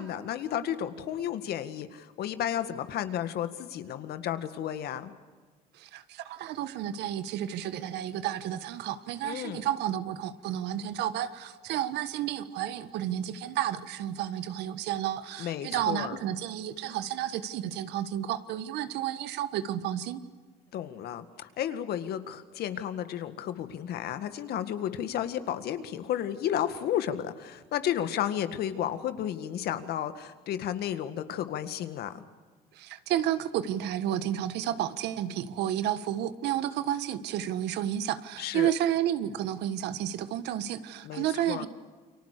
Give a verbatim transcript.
的。那遇到这种通用建议，我一般要怎么判断说自己能不能照着做呀？生活大多数人的建议其实只是给大家一个大致的参考，每个人身体嗯，状况都不同，不能完全照搬。最有慢性病、怀孕或者年纪偏大的，适用范围就很有限了。没遇到难不准错儿。的建议，最好先了解自己的健康情况，有疑问就问医生会更放心。懂了，哎，如果一个科健康的这种科普平台啊，它经常就会推销一些保健品或者是医疗服务什么的，那这种商业推广会不会影响到对它内容的客观性啊？健康科普平台如果经常推销保健品或医疗服务，内容的客观性确实容易受影响，因为是，商业利益可能会影响信息的公正性。很没多专业错儿。